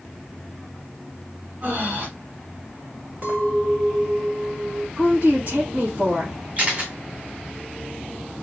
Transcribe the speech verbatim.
Whom do you take me for?